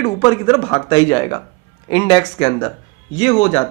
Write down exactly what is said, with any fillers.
ऊपर की तरफ भागता ही जाएगा इंडेक्स के अंदर। ये हो जाता